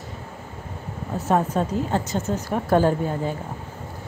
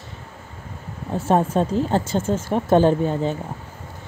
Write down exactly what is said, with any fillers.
और साथ साथ ही अच्छा से इसका कलर भी आ जाएगा।